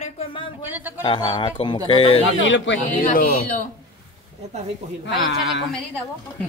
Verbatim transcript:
Ajá, como que... Gilo, pues, gilo. Está rico, gilo. Vaya a echarle con medida vos, porque...